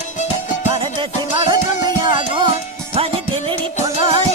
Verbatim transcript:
परदेसी मारो तुम आगो हज दिलड़ी फुलाए